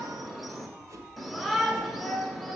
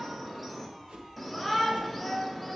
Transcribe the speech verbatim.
(no speech)